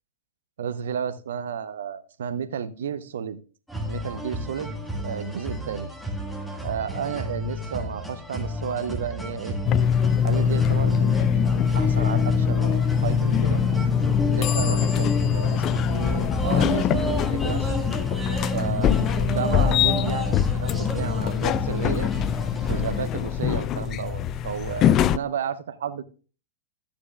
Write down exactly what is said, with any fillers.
بس في لعبه اسمها اسمها ميتال جير سوليد. ميتال جير سوليد الجزء الثالث. آه انا لسه ما اعرفش كام، بس هو قال لي بقى ان هي ايه، قال لي دي خلاص احسن على الاكشن انا بقى عارفه الحرب